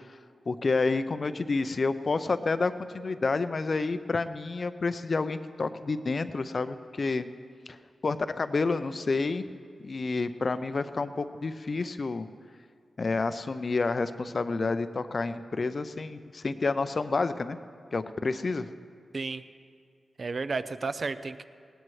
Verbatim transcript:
Porque aí, como eu te disse, eu posso até dar continuidade, mas aí, para mim, eu preciso de alguém que toque de dentro, sabe? Porque cortar cabelo eu não sei, e para mim vai ficar um pouco difícil é, assumir a responsabilidade de tocar a empresa sem, sem ter a noção básica, né? Que é o que precisa. Sim, é verdade, você tá certo. Tem que